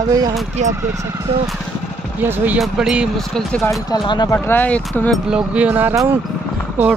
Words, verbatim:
अबे यहाँ की आप देख सकते हो। यस भैया, बड़ी मुश्किल से गाड़ी चलाना पड़ रहा है। एक तो मैं ब्लॉग भी बना रहा हूँ और